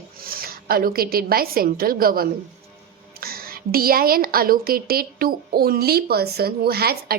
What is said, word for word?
allocated by central government. D I N allocated to only person who has